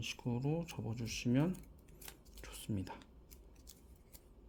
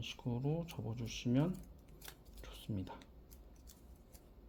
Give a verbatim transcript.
식으로 접어주시면 좋습니다.